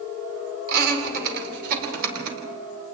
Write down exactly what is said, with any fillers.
(no speech)